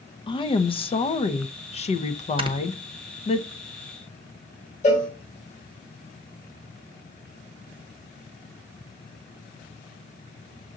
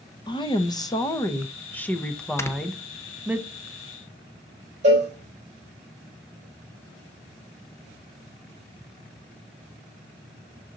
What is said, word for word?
"I am sorry," she replied, "but